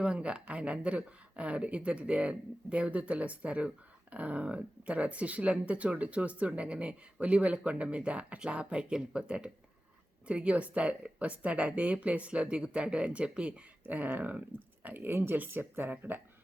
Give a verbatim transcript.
వైభవంగా ఆయన అందరూ ఇద్దరు దే దేవదూతలు వస్తారు. తర్వాత శిష్యులంతా చూడు చూస్తుండగానే ఒలివల కొండ మీద అట్లా పైకి వెళ్ళిపోతాడు. తిరిగి వస్తా వస్తాడు అదే ప్లేస్లో దిగుతాడు అని చెప్పి ఏంజల్స్ చెప్తారు అక్కడ.